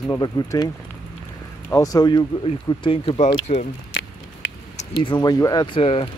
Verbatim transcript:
not a good thing. Also, you you could think about um, even when you add uh,